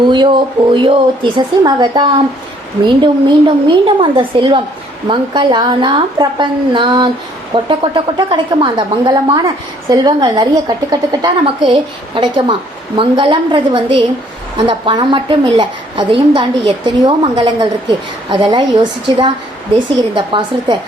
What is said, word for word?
பூயோ பூயோ திசசி மகதாம். மீண்டும் மீண்டும் மீண்டும் அந்த செல்வம் மங்களானா பிரபன்னான் கொட்ட கொட்ட கொட்ட கிடைக்குமா. அந்த மங்களமான செல்வங்கள் நிறைய கட்டு கட்டு கட்டாக நமக்கு கிடைக்குமா. மங்களம்ன்றது வந்து அந்த பணம் மட்டும் இல்லை, அதையும் தாண்டி எத்தனையோ மங்களங்கள் இருக்குது. அதெல்லாம் யோசித்து தான் தேசிகர் இந்த பாசுரத்தை